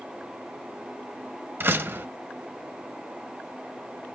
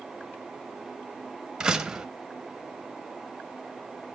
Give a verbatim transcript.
(no speech)